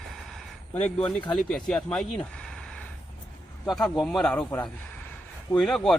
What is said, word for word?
મને એક દોડની ખાલી પેસી હાથમાં આવી ગઈ ને તો આખા ગામમાં રાડો પડાવી કોઈને ગોઠ